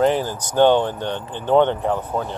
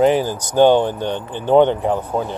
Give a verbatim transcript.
rain and snow in, the, in Northern California.